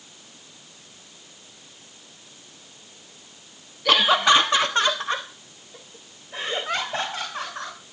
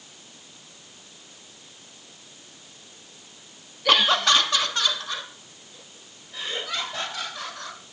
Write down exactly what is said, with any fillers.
(no speech)